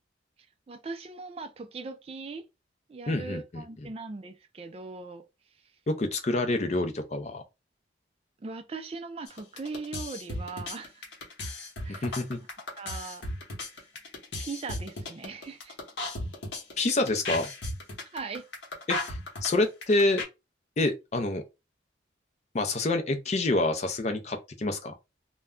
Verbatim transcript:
私もまあ時々やうん、うん、る感じうん、うん。なんですけど、よく作られる料理とかは？私のまあ得意料理は、あピザですね。ピザですか？はい。え、それって、え、あの、まあ、さすがに、え、生地はさすがに買ってきますか？